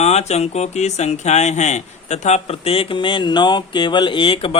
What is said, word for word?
पाँच अंकों की संख्याएं हैं तथा प्रत्येक में नौ केवल एक बार